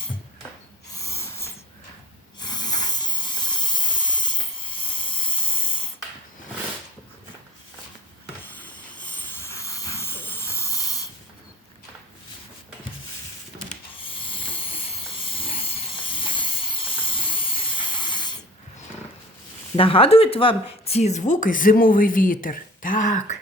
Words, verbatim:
Нагадують вам ці звуки зимовий вітер? Так.